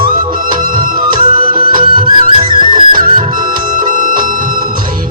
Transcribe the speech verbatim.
(no speech)